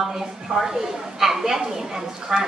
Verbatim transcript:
Party at Batman and his crime.